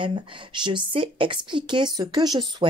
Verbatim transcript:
Je sais expliquer ce que je souhaite.